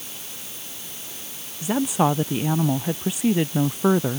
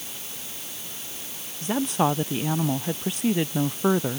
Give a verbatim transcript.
Zeb saw that the animal had proceeded no further,